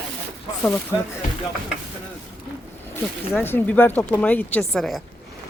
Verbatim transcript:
salatalık. Çok güzel. Şimdi biber toplamaya gideceğiz seraya.